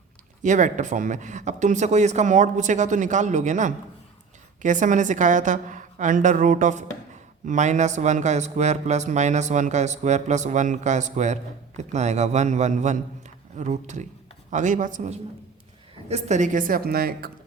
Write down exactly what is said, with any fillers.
ये vector form में। अब तुमसे कोई इसका मॉड पूछेगा तो निकाल लोगे ना, कैसे मैंने सिखाया था, under root of minus one का स्क्वायर प्लस माइनस वन का स्क्वायर प्लस वन का स्क्वायर कितना आएगा, one one one root three. आ गई बात समझ में? इस तरीके से अपना एक